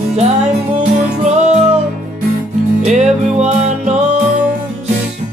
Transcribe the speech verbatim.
Time moves roll, everyone knows